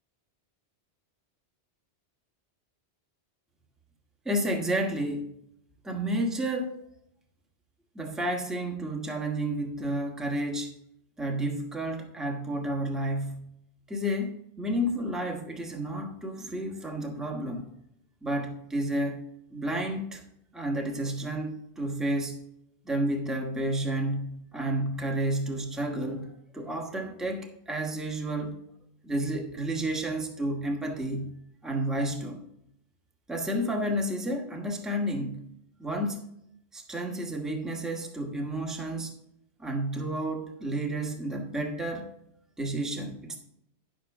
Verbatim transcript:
Yes, exactly. The major the facing to challenging with the courage, the difficult airport our life. It is a meaningful life. It is not too free from the problem, but it is a blind and that is a strength to face them with the patience and courage to struggle to often take as usual resi- realizations to empathy and wisdom. The self-awareness is a understanding one's strengths is a weaknesses to emotions and throughout leaders in the better decision. It's